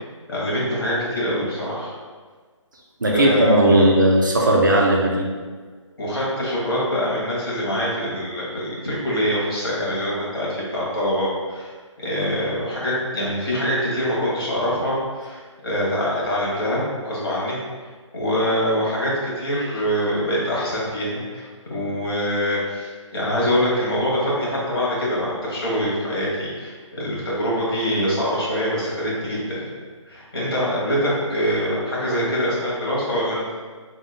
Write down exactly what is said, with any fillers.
اتعلمت حاجات كتير قوي بصراحة. أكيد طبعا أه السفر بيعلم أكيد. وخدت خبرات بقى من الناس اللي معايا في ال... في, ال... في الكلية وفي السكن اللي انا كنت قاعد فيه بتاع الطلبة. أه حاجات يعني في حاجات كتير ما كنتش اعرفها. أه تع- اتعلمتها غصب عني. و- وحاجات كتير أه بقيت احسن فيها. و يعني عايز اقول لك الموضوع ده فادني حتى بعد كده بقى حتى في شغلي وفي حياتي. التجربة دي هي صعبة شوية بس فادتني جدا يعني. انت قابلتك أه حاجة زي كده اثناء الدراسة ولا انت؟